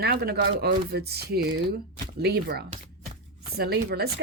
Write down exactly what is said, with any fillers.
Now I'm going to go over to Libra. So Libra, let's go